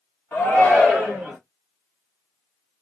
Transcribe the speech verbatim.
(no speech)